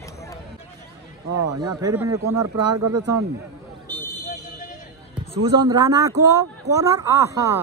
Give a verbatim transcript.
यहाँ फेरि पनि कर्नर प्रहार गर्दैछन् सुजन राणाको कर्नर। आहा